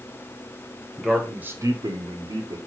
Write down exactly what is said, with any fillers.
Darkness deepened and deepened.